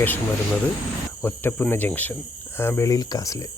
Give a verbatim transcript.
ശേഷം വരുന്നത് ഒറ്റപ്പുന്ന ജംഗ്ഷൻ, വെളിയിൽ കാസിൽ.